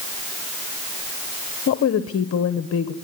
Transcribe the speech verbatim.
What were the people in the big